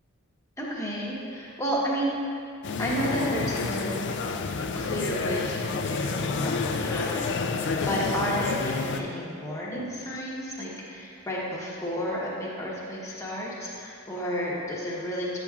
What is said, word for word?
Okay. Well, I mean, I know that there's no clear way to help people understand, but are there maybe any warning signs, like right before a big earthquake starts, or does it really